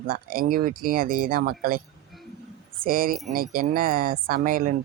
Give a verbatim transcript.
தான் எங்கள் வீட்லேயும் அதே தான் மக்களே. சரி, இன்றைக்கி என்ன சமையலுன்னு